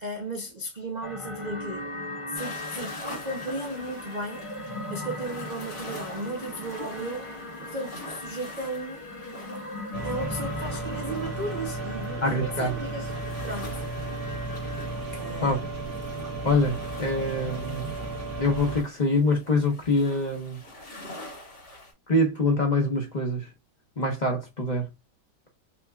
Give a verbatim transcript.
Uh, mas escolhi mal no sentido em que sim, sim, compreendo muito bem, mas que eu tenho um nível material muito inferior ao meu, portanto sujeitei-me a uma pessoa que faz escolhas imaturas. Acreditar. Pronto. Oh, olha, é, eu vou ter que sair, mas depois eu queria, queria te perguntar mais umas coisas, mais tarde, se puder.